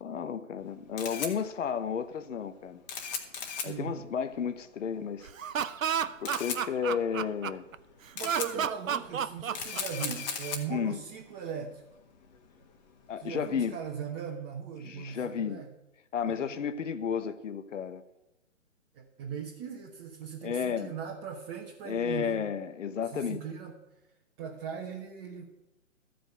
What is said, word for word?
Falam, cara. Algumas falam, outras não, cara. Aí tem umas bikes muito estranhas, mas... O importante é... Uma coisa da Lucas, não sei se você já viu, é monociclo hum. elétrico. Ah, já, já vi. Os caras andando na rua? Já vi. Elétrico? Ah, mas eu achei meio perigoso aquilo, cara. É, é bem esquisito. Se você tem é, que se inclinar pra frente pra ele. É, exatamente. Se inclina pra trás, ele, ele